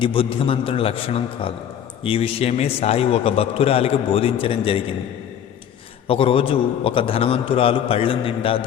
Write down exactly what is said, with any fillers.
ఇది బుద్ధిమంతుని లక్షణం కాదు. ఈ విషయమే సాయి ఒక భక్తురాలికి బోధించడం జరిగింది. ఒకరోజు ఒక ధనవంతురాలు పళ్ళ నిండా